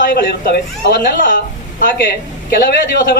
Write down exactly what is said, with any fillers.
ಇರ್ತವೆ. ಅವನ್ನೆಲ್ಲ ಆಕೆ ಕೆಲವೇ ದಿವಸಗಳು